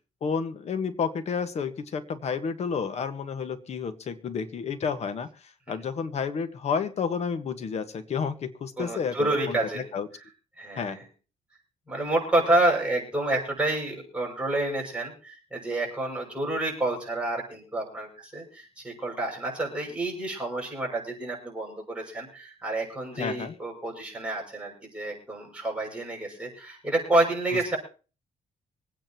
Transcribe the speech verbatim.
Phone এমনি পকেটে আছে, ওই কিছু একটা ভাইব্রেট হলো আর মনে হইলো কি হচ্ছে একটু দেখি, এইটাও হয় না। আর হুম। যখন ভাইব্রেট হয় তখন আমি বুঝি যে আচ্ছা কেউ আমাকে কোন খুঁজতেছে, এখন জরুরি ফোনটা কাজে। দেখা উচিত। হ্যাঁ, হ্যাঁ। মানে মোট কথা একদম এতটাই কন্ট্রোলে এনেছেন যে এখন জরুরি কল ছাড়া আর কিন্তু আপনার কাছে সেই কলটা আসে না। আচ্ছা, তো এই যে সময়সীমাটা যেদিন আপনি বন্ধ করেছেন আর এখন হ্যাঁ, যেই হ্যাঁ। প পজিশনে আছেন আরকি যে একদম সবাই জেনে গেছে, এটা কয়দিন জি। লেগেছে